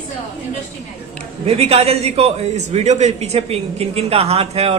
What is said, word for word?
Industry में। Baby काजल जी को इस वीडियो के पीछे किन किन का हाथ है और